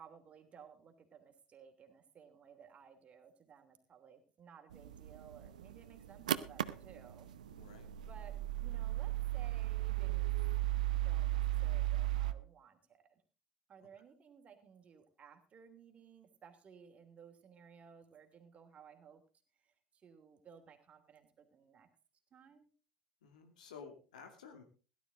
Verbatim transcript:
probably don't look at the mistake in the same way that I do. To them, it's probably not a big deal, or maybe it makes them feel better too. Right. But, you know, let's say things don't necessarily go how I wanted. Are there any things I can do after a meeting, especially in those scenarios where it didn't go how I hoped, to build my confidence for the next time? hmm So after